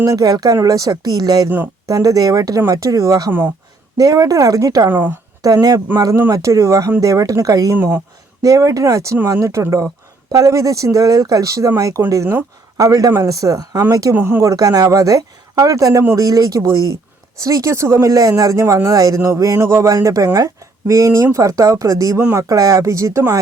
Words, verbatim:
ഒന്നും കേൾക്കാനുള്ള ശക്തിയില്ലായിരുന്നു. തൻ്റെ ദേവേട്ടന് മറ്റൊരു വിവാഹമോ? ദേവേട്ടൻ അറിഞ്ഞിട്ടാണോ? തന്നെ മറന്നു മറ്റൊരു വിവാഹം ദേവേട്ടന് കഴിയുമോ? ദേവേട്ടനും അച്ഛനും വന്നിട്ടുണ്ടോ? പലവിധ ചിന്തകളിൽ കലുഷിതമായിക്കൊണ്ടിരുന്നു അവളുടെ മനസ്സ്. അമ്മയ്ക്ക് മുഖം കൊടുക്കാനാവാതെ അവൾ തൻ്റെ മുറിയിലേക്ക് പോയി. സ്ത്രീക്ക് സുഖമില്ല എന്നറിഞ്ഞ് വന്നതായിരുന്നു. വേണുഗോപാലിൻ്റെ പെങ്ങൾ വേണിയും ഭർത്താവ് പ്രദീപും മക്കളായ അഭിജിത്തും